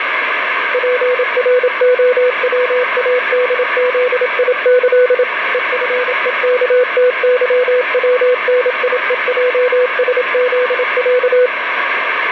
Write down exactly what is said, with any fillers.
(no speech)